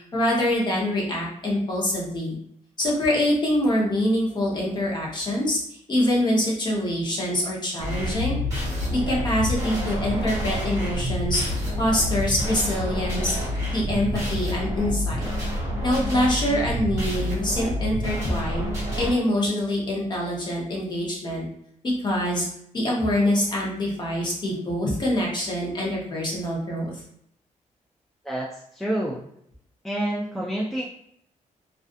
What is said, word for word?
rather than react impulsively. So, creating more meaningful interactions, even when situations are challenging, the capacity to interpret emotions fosters resilience, the empathy, and insight. Now, pleasure and meaning seem intertwined in emotionally intelligent engagement because the awareness amplifies the both connection and the personal growth. That's true. And community